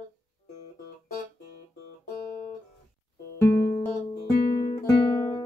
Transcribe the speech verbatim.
(no speech)